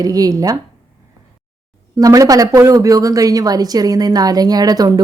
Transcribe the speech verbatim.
വരികയില്ല. നമ്മൾ പലപ്പോഴും ഉപയോഗം കഴിഞ്ഞ് വലിച്ചെറിയുന്ന ഈ നാരങ്ങയുടെ തൊണ്ട്